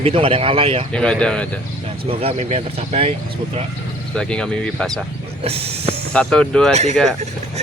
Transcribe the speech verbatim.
Itu nggak ada yang alay ya? Nggak ada, nggak ada. Dan semoga mimpi yang tercapai, Putra. Lagi nggak mimpi basah. Satu, dua, tiga.